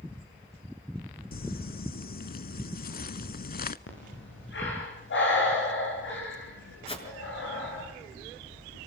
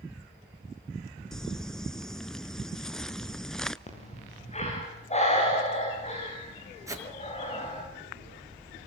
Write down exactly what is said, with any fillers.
(no speech)